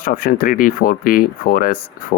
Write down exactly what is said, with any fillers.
Option three D, four P, four S, four